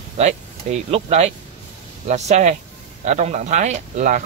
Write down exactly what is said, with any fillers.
Đấy, thì lúc đấy là xe ở trong trạng thái là